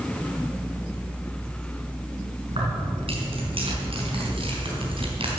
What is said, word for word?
(no speech)